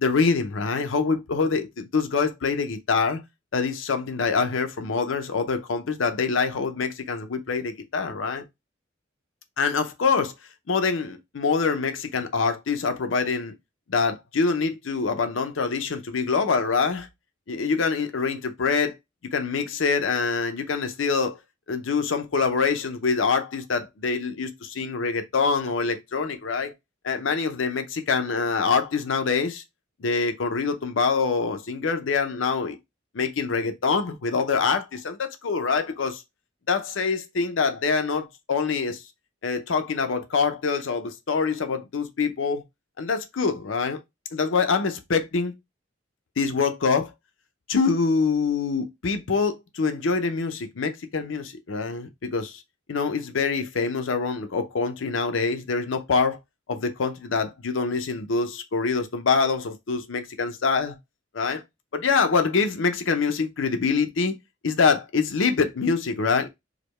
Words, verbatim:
the rhythm, right? How we how they those guys play the guitar. That is something that I heard from others, other countries, that they like how Mexicans we play the guitar, right? And of course, modern modern Mexican artists are providing that you don't need to abandon tradition to be global, right? You, you can in- reinterpret, you can mix it, and you can still uh, do some collaborations with artists that they used to sing reggaeton or electronic, right? And many of the Mexican uh, artists nowadays, the corrido tumbado singers, they are now making reggaeton with other artists, and that's cool, right? Because that says thing that they are not only is, uh, talking about cartels or the stories about those people, and that's good, right? That's why I'm expecting this World Cup to people to enjoy the music, Mexican music, right? Because you know it's very famous around our country nowadays. There is no part of the country that you don't listen to those corridos tumbados of those Mexican style, right? But yeah, what gives Mexican music credibility is that it's lived music, right?